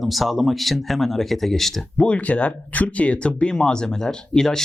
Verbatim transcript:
sağlamak için hemen harekete geçti. Bu ülkeler Türkiye'ye tıbbi malzemeler, ilaç